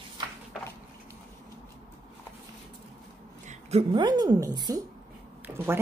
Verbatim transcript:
Good morning, Macy. What